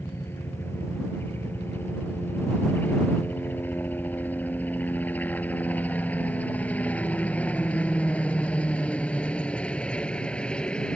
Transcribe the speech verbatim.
(no speech)